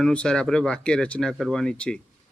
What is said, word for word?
અનુસાર આપણે વાક્ય રચના કરવાની છે।